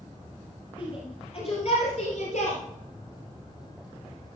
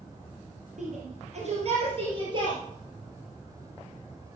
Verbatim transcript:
And you'll never see me again.